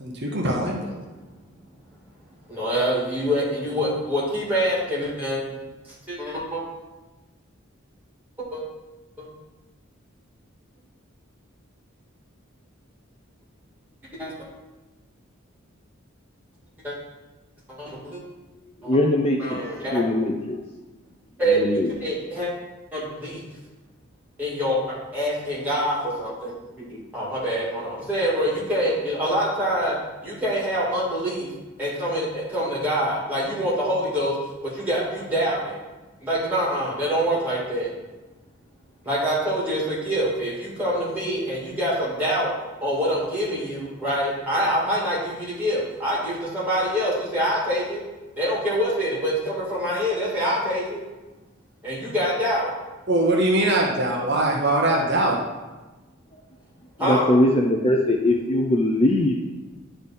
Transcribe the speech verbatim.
Too compelling. No, you you what what keep asking and then you're in the matrix. You're in the matrix. It, it can't believe in your asking God for something. Oh, my bad. I'm saying, bro, you can't, a lot of times, you can't have unbelief and come in, and come to God. Like, you want the Holy Ghost, but you got, you doubt it. Like, nah, that don't work like that. Like I told you, it's a gift. If you come to me and you got some doubt on what I'm giving you, right, I, I might not give you the gift. I give it to somebody else who say, I'll take it. They don't care what's in it, but it's coming from my hand. They say, I'll take it. And you got doubt. Well, what do you mean I have doubt? Why? Why would I have doubt? That's the reason the verse says, if you believe